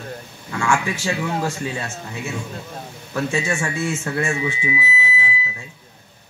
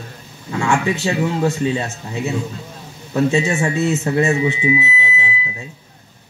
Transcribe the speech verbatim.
आणि अपेक्षा घेऊन बसलेले असतात, आहे की नाही? पण त्याच्यासाठी सगळ्याच गोष्टी महत्वाच्या असतात आहे.